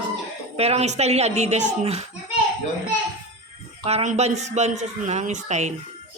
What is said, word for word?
Pero ang style niya Adidas na. Parang buns-buns na ang style.